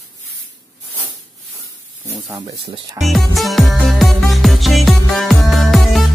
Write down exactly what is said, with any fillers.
Tunggu sampai selesai.